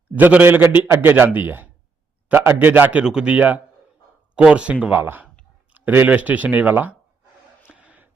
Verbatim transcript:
ਜਦੋਂ ਰੇਲ ਗੱਡੀ ਅੱਗੇ ਜਾਂਦੀ ਹੈ ਤਾਂ ਅੱਗੇ ਜਾ ਕੇ ਰੁਕਦੀ ਆ ਕੌਰ ਸਿੰਘ ਵਾਲਾ ਰੇਲਵੇ ਸਟੇਸ਼ਨ ਇਹ ਵਾਲਾ।